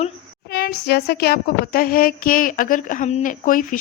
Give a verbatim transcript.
friends, जैसा कि आपको पता है कि अगर हमने कोई फिश